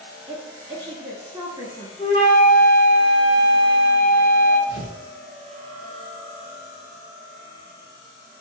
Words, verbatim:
It, it should hit stop or something.